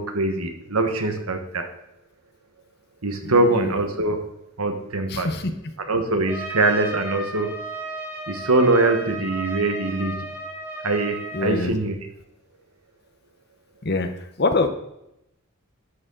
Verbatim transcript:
crazy. Love changes character. He's stubborn, also hot tempered, and also he's fearless, and also he's so loyal to the way he lives. I I feel Yes. unique. Yeah. What of